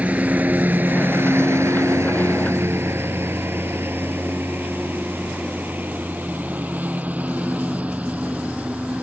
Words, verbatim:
(no speech)